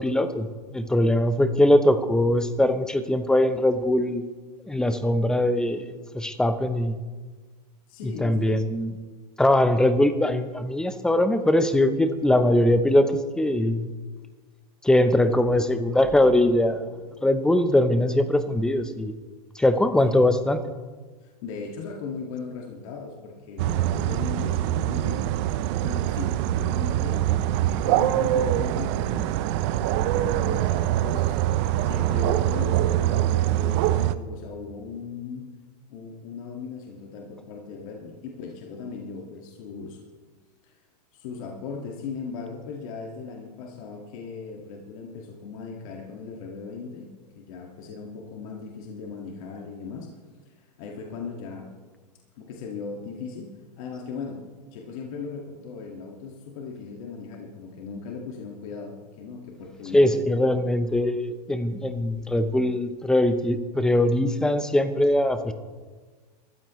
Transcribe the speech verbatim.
piloto. El problema fue que le tocó estar mucho tiempo ahí en Red Bull en la sombra de Verstappen y, y Sí, sí, sí. también trabajar en Red Bull. A, a mí hasta ahora me pareció que la mayoría de pilotos que, que entran como de segunda cabrilla Red Bull terminan siempre fundidos y Checo aguantó bastante. De hecho, sacó muy buenos resultados porque llegó segundo en el campeonato y ganó la temporada. Entonces, siempre, siempre estuvo, o sea, hubo un- un- una dominación total por parte de Red Bull. Y pues Checo también dio pues sus, sus aportes. Sin embargo, pues ya desde el año pasado que Red Bull empezó como a decaer con el R B veinte, que ya pues era un poco más difícil de manejar y demás, ahí fue cuando ya como que se vio difícil. Además que bueno, Checo siempre lo reportó, el auto es súper difícil de manejar y como que nunca le pusieron cuidado, que no, que porque el Sí, es que motor, realmente en, en Red Bull prioriti- priorizan siempre a